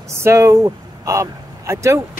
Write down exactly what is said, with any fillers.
So, um, I don't